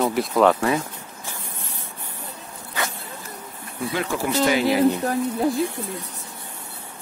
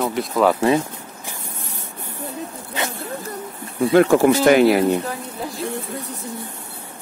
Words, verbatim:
Бесплатные. Смотри, в каком состоянии они.